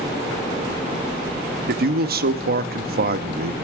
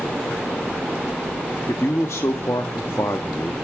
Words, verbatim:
If you will so far confide in me